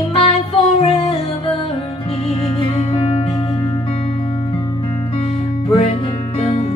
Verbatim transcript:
mine forever near me. Breath